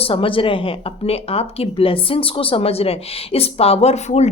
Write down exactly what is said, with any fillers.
समझ रहे हैं, अपने आप की ब्लेसिंग्स को समझ रहे हैं, इस पावरफुल